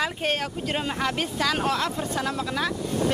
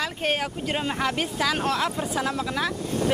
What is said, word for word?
halkay ku jira maxaabiistan oo afar sano maqnaa